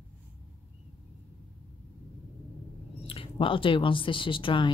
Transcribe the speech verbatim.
What I'll do once this is dry